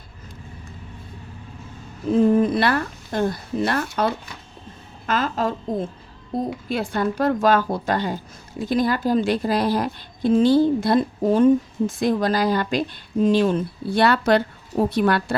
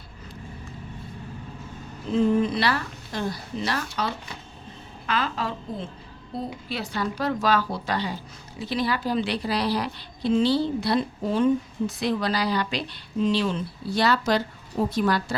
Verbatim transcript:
ना ना और आ और उ उ के स्थान पर वाह होता है। लेकिन यहाँ पे हम देख रहे हैं कि नी धन ऊन से बना है यहाँ पे न्यून। या पर ऊ की मात्रा